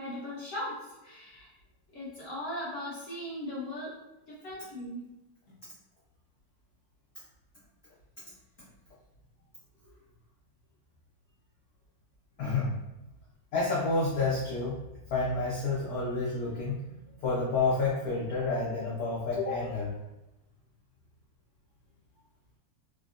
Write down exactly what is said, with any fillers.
incredible shots. It's all about seeing the world differently. I suppose that's true. I find myself always looking for the perfect filter rather than a perfect angle.